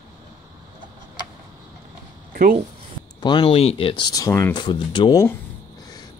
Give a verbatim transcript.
Cool. Finally, it's time for the door.